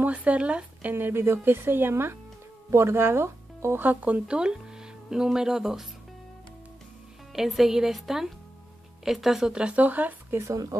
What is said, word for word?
cómo hacerlas en el video que se llama bordado hoja con tul número dos. Enseguida están estas otras hojas que son